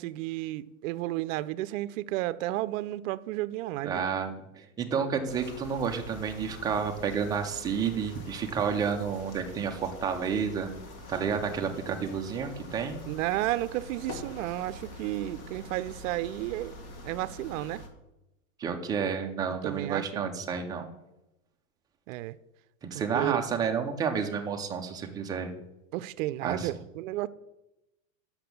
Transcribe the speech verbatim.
conseguir evoluir na vida se a gente fica até roubando no próprio joguinho online, né? Ah, então quer dizer que tu não gosta também de ficar pegando a City e ficar olhando onde é que tem a Fortaleza, tá ligado? Naquele aplicativozinho que tem? Não, nunca fiz isso não. Acho que quem faz isso aí é, é vacilão, né? Pior que é. Não, também Também não gosto acho. não disso aí, não. É. Tem que ser na Porque, raça, né? Não, não tem a mesma emoção se você fizer gostei nada. assim. O negócio